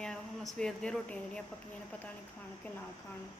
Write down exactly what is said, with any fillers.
ਹੁਣ ਸਵੇਰ ਦੀਆਂ ਰੋਟੀਆਂ ਜਿਹੜੀਆਂ ਪੱਕੀਆਂ ਨੇ, ਪਤਾ ਨਹੀਂ ਖਾਣ ਕਿ ਨਾ ਖਾਣ।